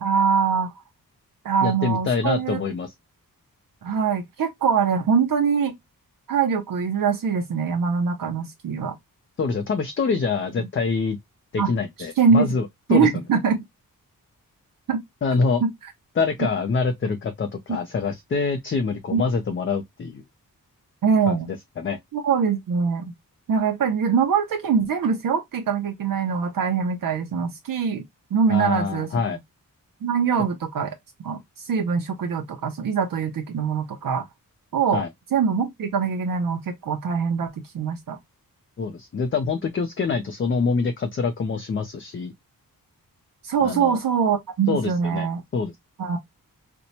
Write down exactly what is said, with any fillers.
ああ、あやってみの、たいなとそういう、思います。はい。結構あれ、本当に体力いるらしいですね。山の中のスキーは。そうですよ。多分一人じゃ絶対できあ、ないんで、危険です。まず、そうですよね。はい。あの、誰か慣れてる方とか探して、チームにこう混ぜてもらうっていうええ、感じですかね。そうですね。なんかやっぱりね登るときに全部背負っていかなきゃいけないのが大変みたいで、そのスキーのみならず、ああ、そのはい。何用具とか、その水分、食料とか、そのいざという時のものとかをはい。全部持っていかなきゃいけないのが結構大変だって聞きました。そうです。で、多分本当気をつけないとその重みで滑落もしますし、そうそうあの、そうなんでそうすよね。ですよね。そうです。はい。